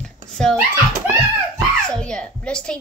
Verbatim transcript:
So, so yeah, let's take